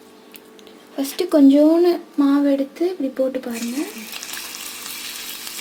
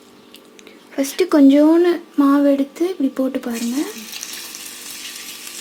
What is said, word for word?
First கொஞ்சோன்னு மாவு எடுத்து இப்படி போட்டு பாருங்கள்.